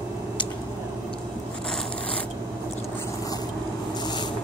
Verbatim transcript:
(no speech)